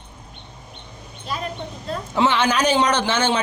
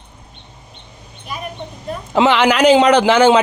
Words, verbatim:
ಯಾರು ಹೇಳ್ಕೊಟ್ಟಿದ್ದು ಅಮ್ಮ? ನಾನು ಹೆಂಗೆ ಮಾಡೋದು? ನಾನು ಹೆಂಗೆ